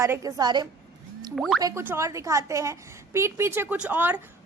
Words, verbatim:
सारे के सारे मुंह पे कुछ और दिखाते हैं, पीठ पीछे कुछ और